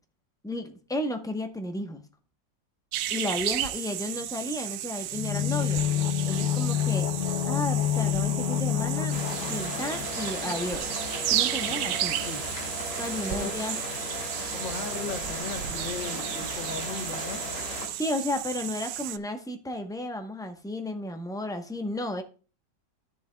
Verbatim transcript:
Li- Él no quería tener hijos. Y la vieja, y ellos no salían, o sea, y no eran novios. Entonces como que, ah, salgamos este fin de semana, y tal, y adiós. ¿Sí me entiendes? Así. Cuando uno decía, Como una relación así de, de como ¿verdad? sí, o sea, pero no era como una cita y ve, vamos al cine, mi amor, así, no,